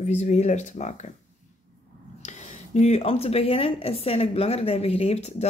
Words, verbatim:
visueler te maken. Nu, om te beginnen is het eigenlijk belangrijk dat je begrijpt